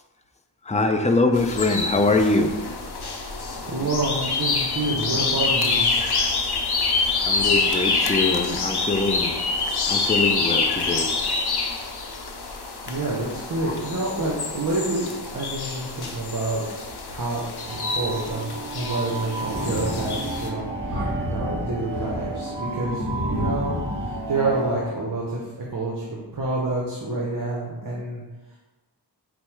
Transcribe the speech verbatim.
Hi, hello, my friend. How are you? Well, I'm doing good. What about you? I'm doing great too, and I'm feeling, I'm feeling well today. Yeah, that's great. You know, like lately I've been thinking about how important environmental care has become in our daily lives because you know there are like a lot of ecological products right now, and